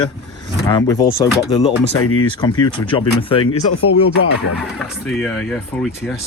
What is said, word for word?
Um, we've also got the little Mercedes computer jobbing the thing. Is that the four-wheel drive one? That's the uh, yeah four E T S.